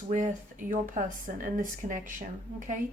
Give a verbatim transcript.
with your person in this connection, okay?